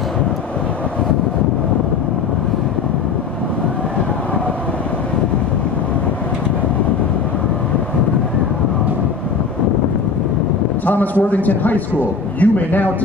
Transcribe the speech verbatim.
Thomas Worthington High School, you may now